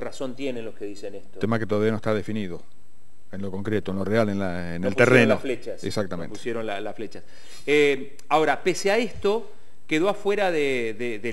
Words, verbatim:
razón tienen los que dicen esto. Tema que todavía no está definido en lo concreto, en lo real, en, la, en el terreno. Las flechas. Exactamente. Pusieron las la flechas. Eh, ahora, pese a esto, quedó afuera de, de, de